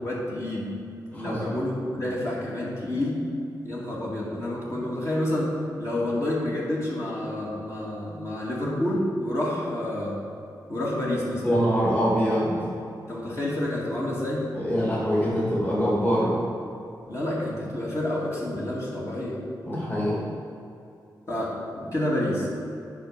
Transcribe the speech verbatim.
واد تقيل لو جابوا له مدافع كمان تقيل يا نهار ابيض. انا كنت متخيل مثلا لو فان دايك ما جددش مع مع مع ليفربول وراح وراح باريس مثلا، يا نهار ابيض انت متخيل الفرقه كانت هتبقى عامله ازاي؟ يا لهوي كده تبقى جباره. لا لا كانت هتبقى فرقه اقسم بالله مش طبيعيه. حقيقي. فكده باريس